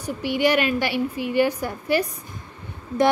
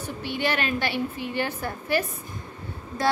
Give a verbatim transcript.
superior and the inferior surface. The